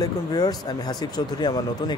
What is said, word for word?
আসসালামু আলাইকুম ভিউয়ার্স, আমি হাসিব চৌধুরী। আমার নতুন